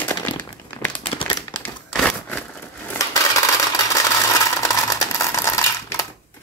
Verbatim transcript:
(no speech)